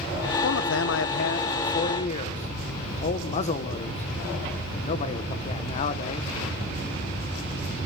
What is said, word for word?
Some of them I have had for forty years. Old muzzle loaders. Nobody would come down nowadays.